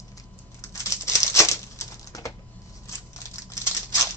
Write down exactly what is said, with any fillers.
(no speech)